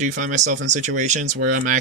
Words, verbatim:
do find myself in situations where I'm actually